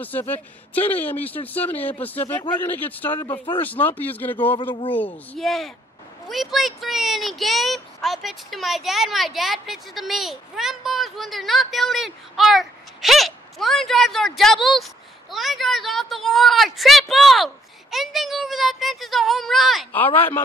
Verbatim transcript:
Pacific, ten A M Eastern, seven A M Pacific. We're going to get started, but first, Lumpy is going to go over the rules. Yeah. We played three-inning games. I pitched to my dad, my dad pitches to me. Ground balls, when they're not fielded, are hit. Line drives are doubles. Line drives off the wall are triples. Anything over that fence is a home run. All right, my